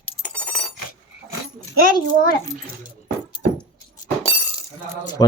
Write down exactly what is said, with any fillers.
Daddy, you want it?